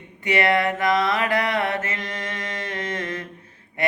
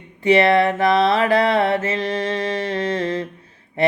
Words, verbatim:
നിത്യനാടതിൽ